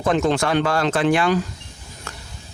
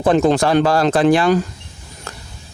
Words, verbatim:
kung saan ba ang kanyang